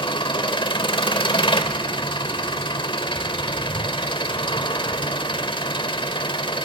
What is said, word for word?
(no speech)